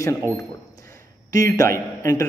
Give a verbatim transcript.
output. T type enter